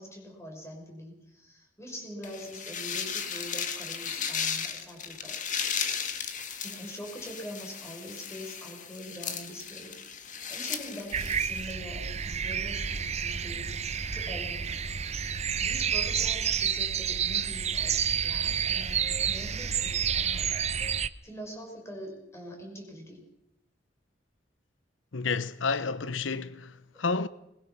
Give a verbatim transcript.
hoisted horizontally, which symbolizes the leadership role of courage and sacrifice. The Ashoka Chakra must always face outward during this period, ensuring that its symbol of various diseases to elements. These butterflies reflect the dignity of life and mainly its uh, philosophical uh, integrity. Yes, I appreciate how